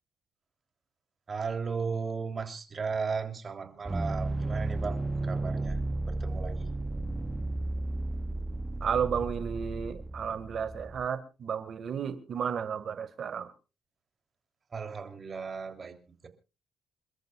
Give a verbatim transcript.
Halo Mas Jeran, selamat malam. Gimana nih Bang kabarnya? Bertemu lagi. Halo Bang Willy, Alhamdulillah sehat. Bang Willy, gimana kabarnya sekarang? Alhamdulillah baik juga.